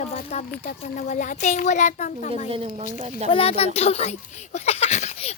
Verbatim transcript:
Bata-bita pa na wala. Ate, wala tang tamay. Ang ganda ng mangga. Wala tang tamay. Wala,